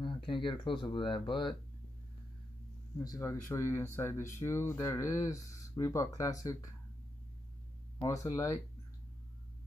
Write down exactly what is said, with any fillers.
I can't get a close up of that, but let's see if I can show you inside the shoe. There it is, Reebok Classic Ultralight.